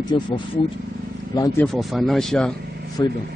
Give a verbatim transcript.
for food, planting for financial freedom.